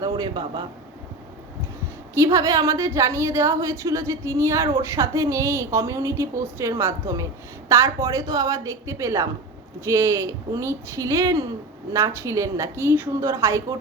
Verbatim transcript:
ওরে বাবা, কিভাবে আমাদের জানিয়ে দেওয়া হয়েছিল যে তিনি আর ওর সাথে নেই কমিউনিটি পোস্টের মাধ্যমে। তারপরে তো আবার দেখতে পেলাম যে উনি ছিলেন না ছিলেন না। কি সুন্দর হাইকোর্ট